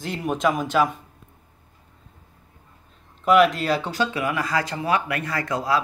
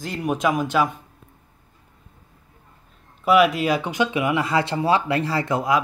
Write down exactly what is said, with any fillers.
zin một trăm phần trăm. Con này thì công suất của nó là hai trăm oát đánh hai cầu a